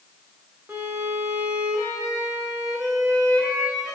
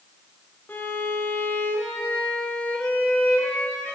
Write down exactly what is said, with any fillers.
(no speech)